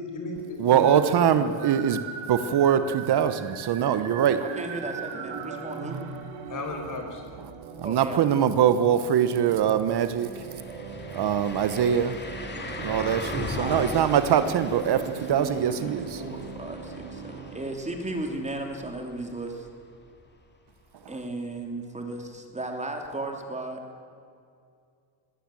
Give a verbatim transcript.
Well, all time is before two thousand, so no, you're right. I can't hear that second. Chris Paul and who? Allen Iverson. I'm not putting them above Walt Frazier, uh, Magic, um, Isaiah, all that shit. So no, he's not my top ten, but after two thousand, yes, he is. Yeah, C P was unanimous on everybody's list. And for this, that last guard spot,